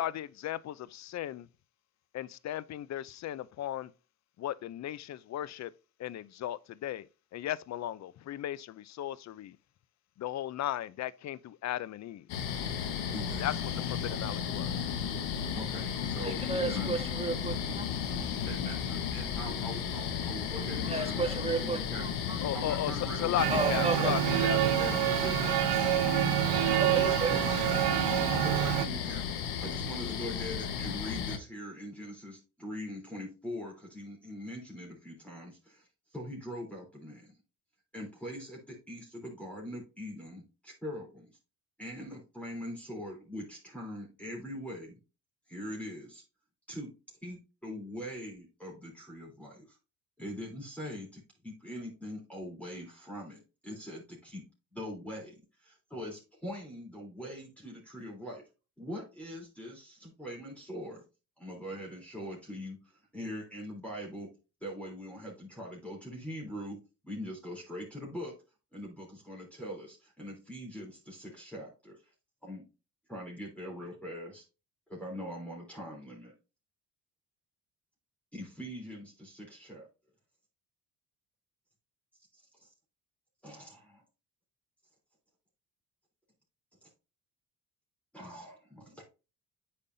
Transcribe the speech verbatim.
are the examples of sin and stamping their sin upon what the nations worship and exalt today. And yes, Malongo, Freemasonry, sorcery, the whole nine, that came through Adam and Eve. That's what the forbidden knowledge was. Okay. So, hey, can I ask a question real quick? Can I ask a question real quick? Oh, oh, oh, so, so like, oh, yeah, okay. I just wanted to go ahead and read this here in Genesis three and twenty-four, because he, he mentioned it a few times. So he drove out the man and placed at the east of the Garden of Eden cherubims and a flaming sword which turned every way, here it is, to keep the way of the tree of life. It didn't say to keep anything away from it. It said to keep the way. So it's pointing the way to the tree of life. What is this flaming sword? I'm going to go ahead and show it to you here in the Bible. That way we don't have to try to go to the Hebrew. We can just go straight to the book, and the book is going to tell us. In Ephesians, the sixth chapter. I'm trying to get there real fast because I know I'm on a time limit. Ephesians, the sixth chapter. Oh, my